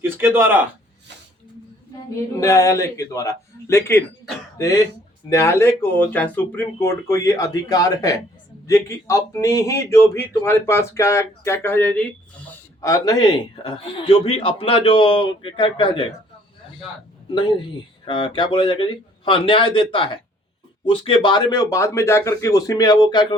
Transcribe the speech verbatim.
किसके द्वारा? न्यायालय के द्वारा। लेकिन न्यायालय को चाहे सुप्रीम कोर्ट को ये अधिकार है जे कि अपनी ही जो भी तुम्हारे पास क्या क्या कहा जाए जी आ, नहीं जो भी अपना जो क्या कहा जाए नहीं नहीं आ, क्या बोला जाएगा जी हाँ न्याय देता है उसके बारे में वो बाद में जाकर के उसी में वो क्या